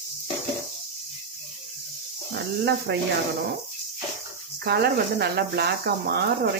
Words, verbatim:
நல்லா ஃப்ரை ஆகணும். கலர் வந்து நல்லா பிளாக்காக மாறுற வரைக்கும்